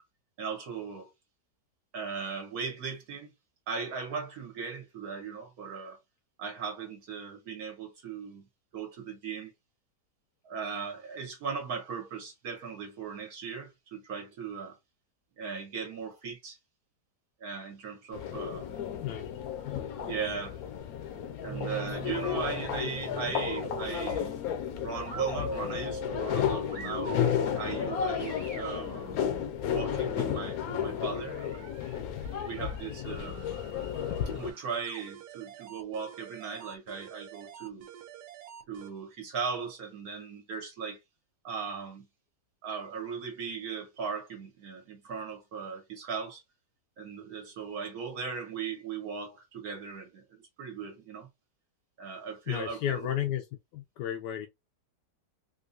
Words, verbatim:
and also uh, weightlifting. I, I want to get into that, you know, but uh, I haven't uh, been able to go to the gym. Uh, it's one of my purpose definitely for next year to try to uh, uh, get more fit uh, in terms of uh, yeah. And uh, you know, I I, I I run well not run. I used to run a lot, but now I I um, walking with my my father. We have this. Uh, we try to, to go walk every night. Like I, I go to to his house, and then there's like um, a, a really big uh, park in uh, in front of uh, his house, and uh, so I go there and we, we walk together, and it's pretty good, you know. Uh, I feel nice. Yeah, running is a great way